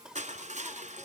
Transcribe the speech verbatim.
(no speech)